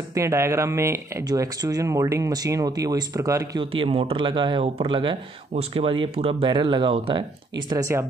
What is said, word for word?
सकते हैं डायग्राम में जो एक्सट्रूजन मोल्डिंग मशीन होती है वो इस प्रकार की होती है, मोटर लगा है, ऊपर लगा है, उसके बाद ये पूरा बैरल लगा होता है। इस तरह से आप